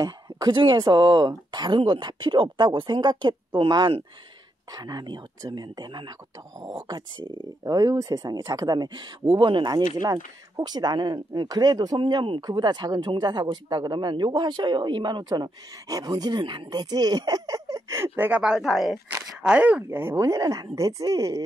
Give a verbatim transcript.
그 중에서 다른 건 다 필요 없다고 생각했더만 다남이 어쩌면 내 맘하고 똑같이. 어휴 세상에. 자, 그 다음에 오 번은 아니지만 혹시 나는 그래도 솜념 그보다 작은 종자 사고 싶다 그러면 요거 하셔요. 이만 오천 원. 에보니는 안 되지. 내가 말 다 해. 아유 에보니는 안 되지.